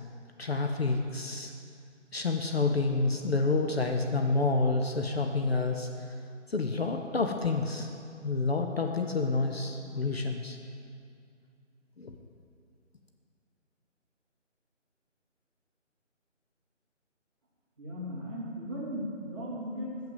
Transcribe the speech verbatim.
traffics, some shoutings, the roadsides, the malls, the shopping halls. It's a lot of things. Lot of things are noise pollutions. Yeah, man. And even dogs get